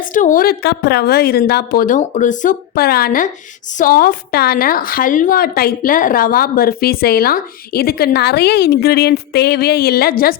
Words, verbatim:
First ஒரு cup ரவை இருந்தால் போதும். ஒரு சூப்பரான சாஃப்டான ஹல்வா டைப்பில் ரவா பர்ஃபி செய்யலாம். இதுக்கு நிறைய இன்க்ரீடியன்ட்ஸ் தேவையே இல்லை. ஜஸ்ட்